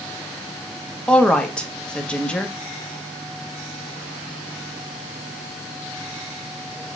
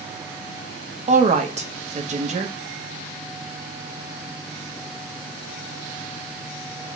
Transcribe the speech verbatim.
"All right," said Ginger.